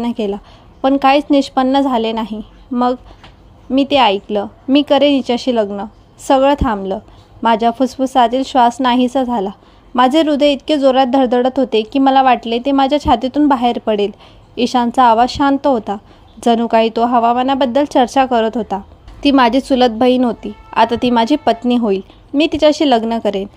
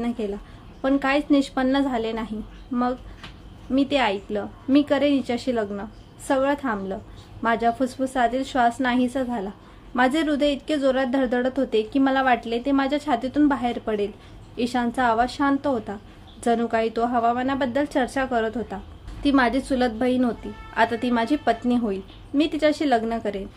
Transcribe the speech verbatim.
केला पण काहीच निष्पन्न झाले नाही. मग मी ते ऐकलं. मी करेन हिच्याशी लग्न. सगळं थांबलं. माझ्या फुफ्फुसातील श्वास नाहीसा झाला. माझे हृदय इतके जोरात धडधडत होते की मला वाटले ते माझ्या छातीतून बाहेर पडेल. ईशानचा आवाज शांत होता. जणू काही तो हवामानाबद्दल चर्चा करत होता. ती माझी चुलत बहीण होती. आता ती माझी पत्नी होईल. मी तिच्याशी लग्न करेन.